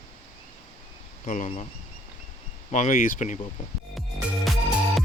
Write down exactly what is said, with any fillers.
அவ்வளோதான். வாங்க யூஸ் பண்ணி பார்ப்போம்.